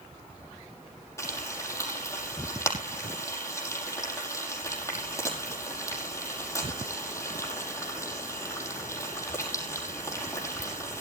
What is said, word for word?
(no speech)